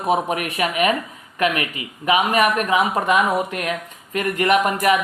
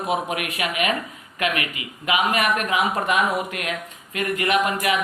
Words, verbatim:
Corporation and committee. गांव में यहाँ पे ग्राम प्रधान होते हैं, फिर जिला पंचायत